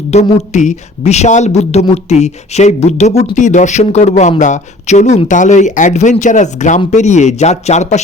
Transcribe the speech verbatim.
বুদ্ধমূর্তি, বিশাল বুদ্ধমূর্তি, সেই বুদ্ধমূর্তি দর্শন করব আমরা। চলুন তাহলে এই অ্যাডভেঞ্চারাস গ্রাম পেরিয়ে যার চারপাশে